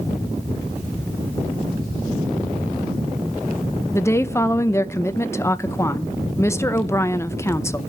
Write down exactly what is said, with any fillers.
The day following their commitment to Occoquan, Mister O'Brien of Council